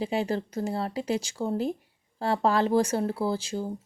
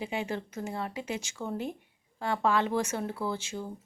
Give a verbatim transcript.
ఉసిరికాయ దొరుకుతుంది కాబట్టి తెచ్చుకోండి, పాలు పోసి వండుకోవచ్చు.